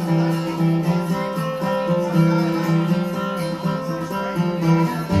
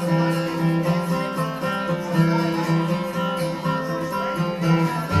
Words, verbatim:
(no speech)